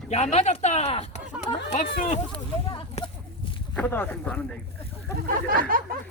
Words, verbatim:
야 맞았다. 박수. 초등학생도 하는 얘기입니다.